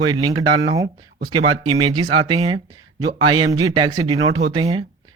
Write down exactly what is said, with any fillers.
कोई लिंक डालना हो। उसके बाद इमेजेस आते हैं जो आई एम जी टैग से डिनोट होते हैं।